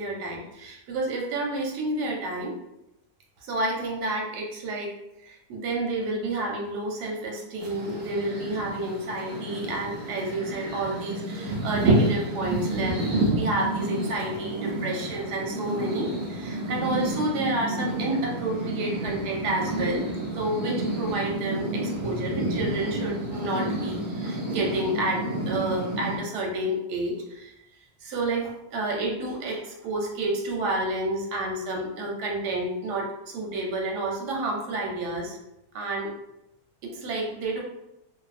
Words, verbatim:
their time, because if they are wasting their time, so I think that it's like then they will be having low self-esteem, they will be having anxiety, and as you said, all these uh, negative points, then we have these anxiety, depressions, and so many. And also there are some inappropriate content as well, so which provide them exposure which children should not be getting at uh, at a certain age. So like uh, it do expose kids to violence and some uh, content not suitable, and also the harmful ideas. And it's like they do